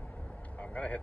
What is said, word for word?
I'm gonna hit